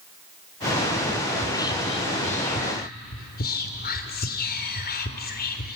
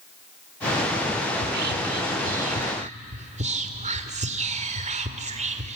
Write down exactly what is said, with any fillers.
He wants you, Andrew.